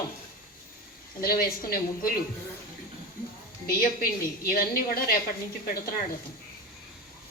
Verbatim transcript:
అందులో వేసుకునే ముగ్గులు, బియ్యం పిండి, ఇవన్నీ కూడా రేపటి నుంచి పెడుతున్నాడు అతను.